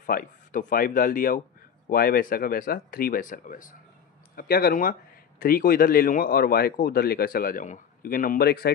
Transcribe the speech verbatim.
Five, तो five डाल दिया हो, वाई वैसा का वैसा, थ्री वैसा का वैसा। अब क्या करूँगा, थ्री को इधर ले लूँगा और वाई को उधर लेकर चला जाऊँगा, क्योंकि नंबर एक साइड